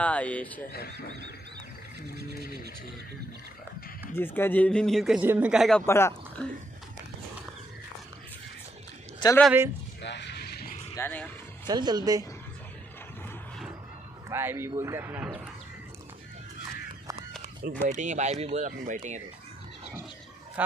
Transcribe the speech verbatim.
हाँ ये शहर जिसका जेब ही नहीं उसका जेब में काहे का पड़ा। चल रहा फिर जाने का, चल चलते भाई भी बोल दे अपना, रुक बैठेंगे भाई भी बोल अपने बैठेंगे तो